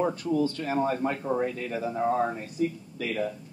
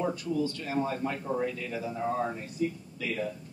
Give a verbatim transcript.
more tools to analyze microarray data than there are R N A-seq data.